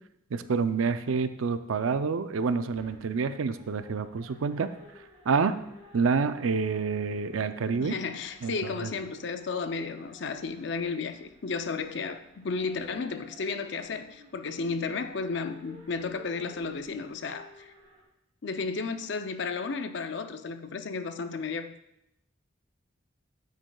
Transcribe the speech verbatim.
Es para un viaje todo pagado, eh, bueno, solamente el viaje, el hospedaje va por su cuenta, a la, eh, al Caribe. Sí, como Entonces, siempre, ustedes todo a medias, ¿no? O sea, sí, me dan el viaje. Yo sabré qué, ha- pues, literalmente, porque estoy viendo qué hacer. Porque sin internet, pues me, me toca pedirle hasta a los vecinos. O sea, definitivamente ustedes ni para lo uno ni para lo otro. Hasta lo que ofrecen es bastante mediocre.